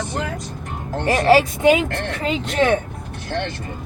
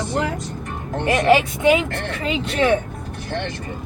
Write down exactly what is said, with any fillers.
What? An extinct creature.